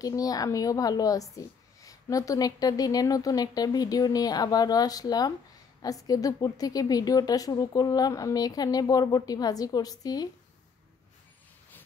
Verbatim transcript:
সবাইকে নিয়ে আমিও ভালো আছি। নতুন একটা দিনে নতুন একটা ভিডিও নিয়ে আবারও আসলাম। আজকে দুপুর থেকে ভিডিওটা শুরু করলাম। আমি এখানে বরবটি ভাজি করছি।